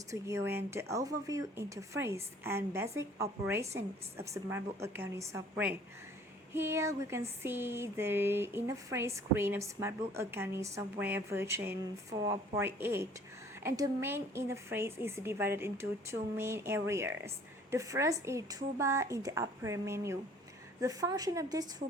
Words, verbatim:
to you and the overview interface and basic operations of Smartbook accounting software. Here we can see the interface screen of Smartbook accounting software version four point eight, and the main interface is divided into two main areas. The first is toolbar in the upper menu. The function of this toolbar